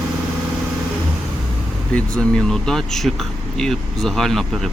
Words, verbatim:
під заміну датчик і загальна перепустка.